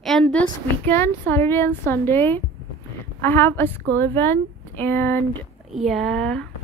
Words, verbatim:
And this weekend, Saturday and Sunday, I have a school event, and yeah.